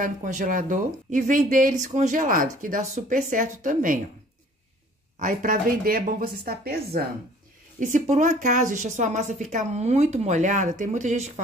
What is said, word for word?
no congelador e vender eles congelados, que dá super certo também, ó. Aí, pra vender, é bom você estar pesando. E se por um acaso, gente, a sua massa ficar muito molhada, tem muita gente que fala,